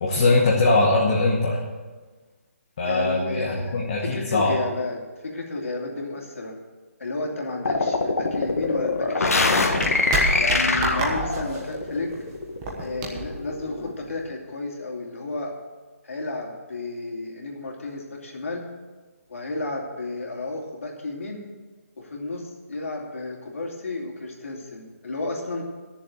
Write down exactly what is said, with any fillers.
وخصوصا ان انت بتلعب على ارض الانتر، فهتكون اكيد فكرة صعب. الغيابات فكرة الغيابات دي مؤثرة، اللي هو انت ما عندكش الباك اليمين ولا الباك الشمال. يعني مروان مثلا مكان فليك، آه، نزلوا الخطة كده كانت كويس أوي، اللي هو هيلعب بإنيجو مارتينيز باك شمال، وهيلعب بأراوخو باك يمين، وفي النص يلعب بكوبارسي وكريستنسن اللي هو أصلا